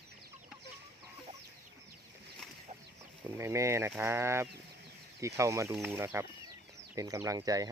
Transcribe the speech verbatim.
คุณแม่ๆนะครับที่เข้ามาดูนะครับเป็นกำลังใจให้